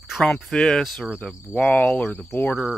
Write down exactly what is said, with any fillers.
trump this or the wall or the border